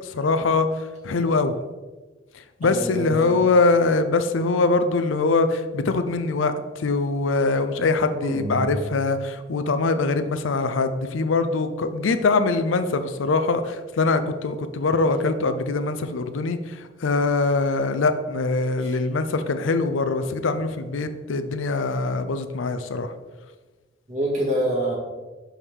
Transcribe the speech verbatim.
الصراحة حلو قوي. بس اللي هو بس هو برضو اللي هو بتاخد مني وقت و- ومش اي حد يبقى عارفها، وطعمها يبقى غريب مثلا على حد. في برضو ك- جيت اعمل منسف الصراحه. اصل انا كنت كنت بره واكلته قبل كده منسف الاردني. آه لا، آه المنسف كان حلو بره، بس جيت اعمله في البيت الدنيا باظت معايا الصراحه. ليه كده؟